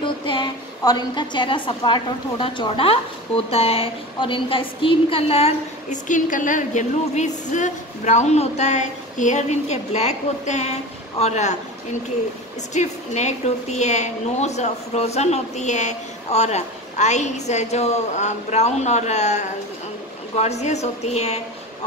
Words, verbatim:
होते हैं और इनका चेहरा सपाट और थोड़ा चौड़ा होता है और इनका skin colour skin colour yellow Vij brown होता है। हेयर इनके ब्लैक होते हैं और इनकी स्टिफ नेक होती है, नोज़ फ्रोज़न होती है और आईज जो ब्राउन और गॉर्जियस होती है।